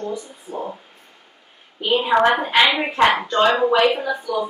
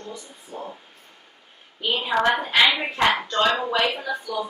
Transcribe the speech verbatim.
towards the floor. Inhale like an angry cat, dome away from the floor